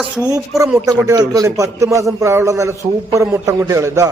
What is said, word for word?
super മുട്ടൻകുട്ടികൾ പത്ത് മാസം പ്രായമുള്ള നല്ല സൂപ്പർ മുട്ടൻകുട്ടികൾ ഇതാ